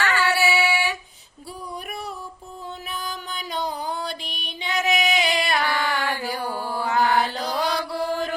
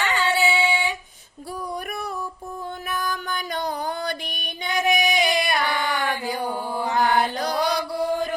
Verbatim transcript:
રે ગુરુ પૂનમનો દિન રે આવ્યો હાલો